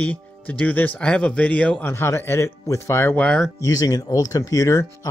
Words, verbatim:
to do this. I have a video on how to edit with FireWire using an old computer.